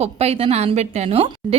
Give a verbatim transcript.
పప్పు అయితే నానబెట్టాను. అంటే